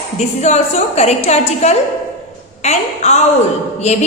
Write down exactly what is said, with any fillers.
This is also correct article. N owl, ये भी